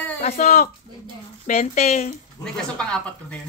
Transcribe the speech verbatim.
Pasok. twenty. Hindi, kaso pang-apat ko na yun.